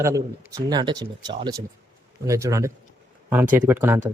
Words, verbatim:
చిన్న అంటే చిన్న చాలా చిన్న ఇంకా చూడండి మనం చేతి పెట్టుకునే అంత